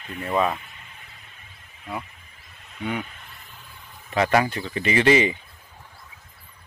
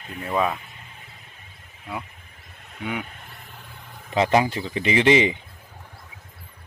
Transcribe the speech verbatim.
di mewah. No? Hmm. Batang juga gede-gede.